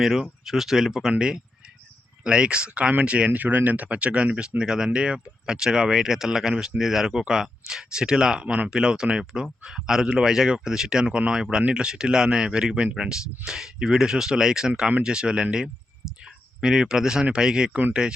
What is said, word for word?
మీరు చూస్తూ వెళ్ళిపోకండి, likes comment చేయండి. చూడండి ఎంత పచ్చగా కనిపిస్తుంది కదండి, పచ్చగా వైట్గా తెల్లగా కనిపిస్తుంది. ఇది అరకు ఒక సిటీలా మనం ఫీల్ అవుతున్నాం. ఇప్పుడు ఆ రోజుల్లో వైజాగ్ ఒక పెద్ద సిటీ అనుకున్నాం, ఇప్పుడు అన్నింటిలో సిటీలానే పెరిగిపోయింది ఫ్రెండ్స్. ఈ వీడియో చూస్తూ లైక్స్ అండ్ కామెంట్ చేసి వెళ్ళండి. మీరు ఈ ప్రదేశాన్ని పైకి ఎక్కువ ఉంటే